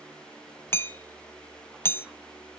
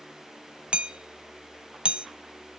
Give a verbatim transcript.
(no speech)